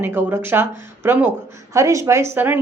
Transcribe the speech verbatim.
અને ગૌરક્ષા પ્રમુખ હરીશભાઈ સરણી